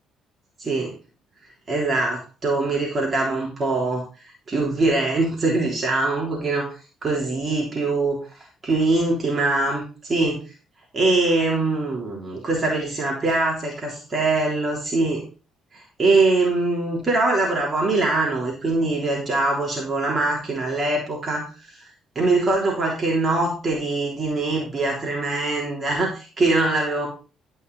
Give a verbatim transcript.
Sì, esatto, mi ricordava un po' più Firenze, diciamo, un pochino così, più, più intima, sì. E mm, questa bellissima piazza, il castello, sì. E, mm, però lavoravo a Milano e quindi viaggiavo, c'avevo la macchina all'epoca e mi ricordo qualche notte di, di nebbia tremenda che io non l'avevo.